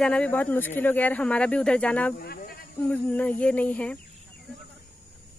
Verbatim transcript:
जाना भी बहुत मुश्किल हो गया और हमारा भी उधर जाना ये नहीं है।